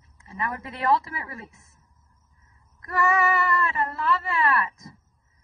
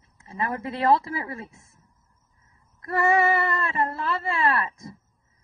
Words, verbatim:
And that would be the ultimate release. Good, I love it.